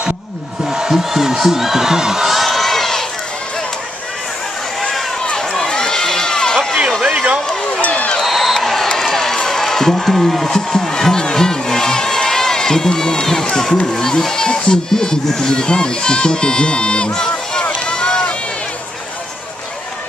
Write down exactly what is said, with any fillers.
Collins that deep to receive for the Comets. Upfield, there you go. The ball carried by six-time Collins Harriman. They bring it on past the forty and give excellent field position to the Comets to start their drive.